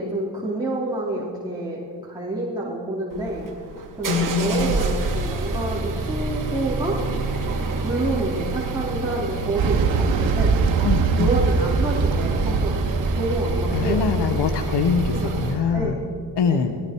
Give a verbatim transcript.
그 극명하게 이렇게 갈린다고 보는데 저는 뭔가 이 피부가 물론 이렇게 탓하는 사람도 거기 있는데 그거는 안 맞을 거예요. 너무 안 맞고 할 만한 뭐 다 걸리는 게 있었구나. 네. 네.